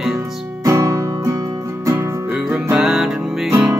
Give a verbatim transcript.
who reminded me